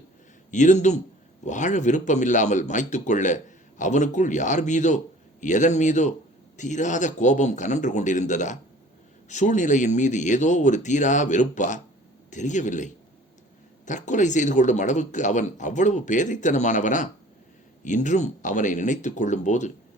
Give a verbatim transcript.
இருந்தும் வாழ விருப்பமில்லாமல் மாய்த்து கொள்ள அவனுக்குள் யார் மீதோ எதன் மீதோ தீராத கோபம் கனன்று கொண்டிருந்ததா? சூழ்நிலையின் மீது ஏதோ ஒரு தீரா வெறுப்பா? தெரியவில்லை. தற்கொலை செய்து கொள்ளும் அளவுக்கு அவன் அவ்வளவு பேதைத்தனமானவனா? இன்றும் அவனை நினைத்து கொள்ளும் போது